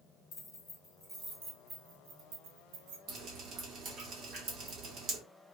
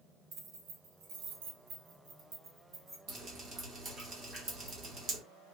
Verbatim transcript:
(no speech)